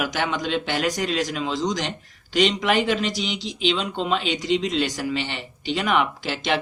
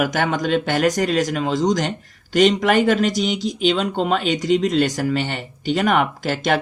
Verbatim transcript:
करता है, मतलब ये पहले से रिलेशन में मौजूद हैं, तो ये इम्प्लाई करने चाहिए कि ए वन कोमा ए थ्री भी रिलेशन में है। ठीक है ना, आप क्या क्या